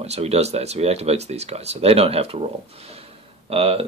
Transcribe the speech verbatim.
So he does that. So he activates these guys. So they don't have to roll. Uh,